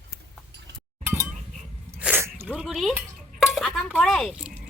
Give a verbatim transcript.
গুড়গুড়ি আকাম পড়ে